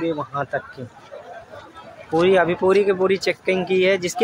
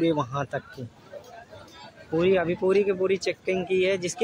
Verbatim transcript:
वहाँ तक की पूरी अभी पूरी की पूरी चेकिंग की है जिसकी